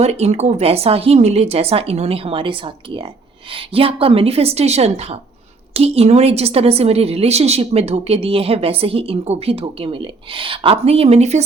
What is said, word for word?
पर इनको वैसा ही मिले जैसा इन्होंने हमारे साथ किया है। यह आपका मैनिफेस्टेशन था कि इन्होंने जिस तरह से मेरी रिलेशनशिप में धोखे दिए हैं वैसे ही इनको भी धोखे मिले। आपने ये मैनिफेस्ट